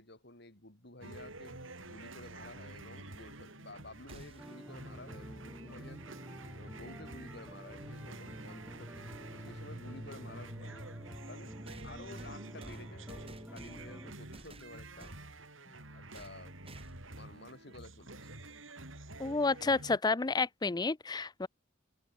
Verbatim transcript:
যখন এই গুড্ডু ভাইয়াকে গুলি করে মারা হয় এবং বাবলু ভাইয়াকে গুলি করে মারা হয় এবং গুড্ডু ভাইয়ার বউকে গুলি করে মারা হয়, যে সময় গুলি করে মারা হয় আরও রাগটা বেড়ে যায়, কালী ভাইয়ার প্রতিশোধ দেওয়ার একটা একটা মানসিকতা চলে আসে। ও আচ্ছা আচ্ছা, তার মানে এক মিনিট